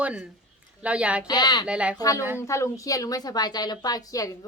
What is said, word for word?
คนเราอย่าเครียดหลายๆคนนะถ้าลุงถ้าลุงเครียดลุงไม่สบายใจแล้วป้าเครียด